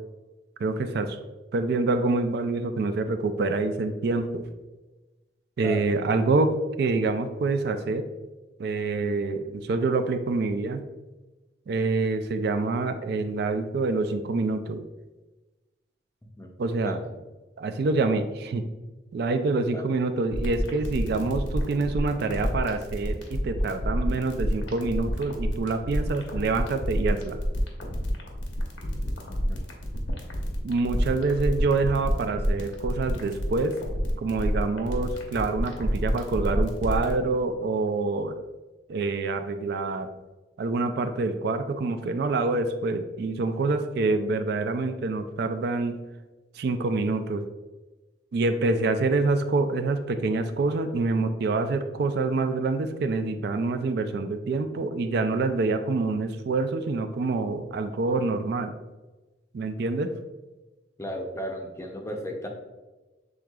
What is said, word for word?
Creo que estás perdiendo algo muy valioso que no se recupera y es el tiempo. Eh, algo que, digamos, puedes hacer, eh, eso yo lo aplico en mi vida, eh, se llama el hábito de los cinco minutos. O sea, así lo llamé, el hábito de los cinco minutos. Y es que, si, digamos, tú tienes una tarea para hacer y te tardan menos de cinco minutos y tú la piensas, levántate y hazla. Muchas veces yo dejaba para hacer cosas después, como, digamos, clavar una puntilla para colgar un cuadro o eh, arreglar alguna parte del cuarto, como que no la hago después. Y son cosas que verdaderamente no tardan cinco minutos. Y empecé a hacer esas, co- esas pequeñas cosas y me motivaba a hacer cosas más grandes que necesitaban más inversión de tiempo y ya no las veía como un esfuerzo, sino como algo normal. ¿Me entiendes? Claro, claro, entiendo perfecta.